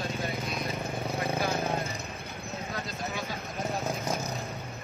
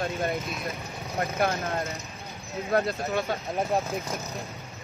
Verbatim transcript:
सारी वैराइटीज है, पटका अनार है। इस बार जैसे थोड़ा सा अलग आप देख सकते हैं।